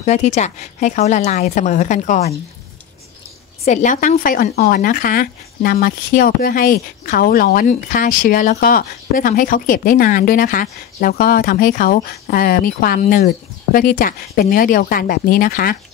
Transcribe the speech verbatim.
เพื่อที่จะให้เขาละลายเสมอกันก่อนเสร็จแล้วตั้งไฟอ่อนๆนะคะนำมาเคี่ยวเพื่อให้เขาร้อนฆ่าเชื้อแล้วก็เพื่อทำให้เขาเก็บได้นานด้วยนะคะแล้วก็ทำให้เขาเอ่อมีความหนืดเพื่อที่จะเป็นเนื้อเดียวกันแบบนี้นะคะ